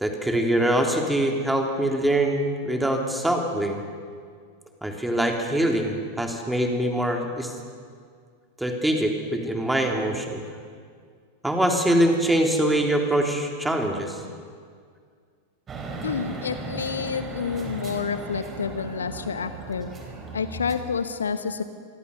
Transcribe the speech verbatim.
That curiosity helped me learn without self blame. I feel like healing has made me more strategic with my emotion. How has healing changed the way you approach challenges? It made me more reflective and less reactive. I try to assess the